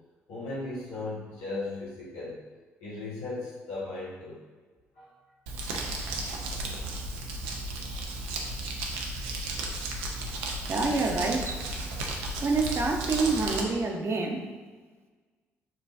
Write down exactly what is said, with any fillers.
Movement is not just physical, it resets the mind too. Yeah, you're right. When I start feeling hungry again,